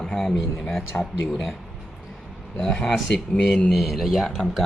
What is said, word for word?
ห้ามิลเห็นไหมชัดอยู่นะแล้วห้าสิบมิลนี่ระยะทำการ